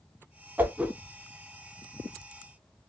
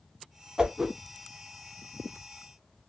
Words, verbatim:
(no speech)